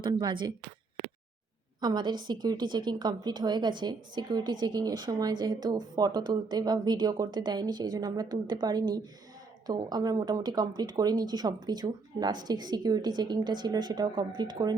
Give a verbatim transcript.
মতন বাজে। আমাদের সিকিউরিটি চেকিং কমপ্লিট হয়ে গেছে। সিকিউরিটি চেকিংয়ের সময় যেহেতু ফটো তুলতে বা ভিডিও করতে দেয়নি, সেই জন্য আমরা তুলতে পারিনি। তো আমরা মোটামুটি কমপ্লিট করে নিয়েছি সব কিছু। লাস্টে সিকিউরিটি চেকিংটা ছিল, সেটাও কমপ্লিট করে